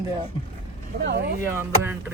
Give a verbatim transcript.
ਆ ਇਹ ਆਂਦਾ ਐਂਟਰੀ